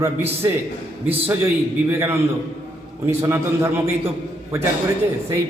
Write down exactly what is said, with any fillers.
আমরা বিশ্বে বিশ্বজয়ী বিবেকানন্দ উনি সনাতন ধর্মকেই তো প্রচার করেছে, সেই